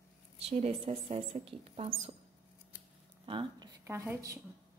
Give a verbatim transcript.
tira esse excesso aqui que passou, tá? Pra ficar retinho.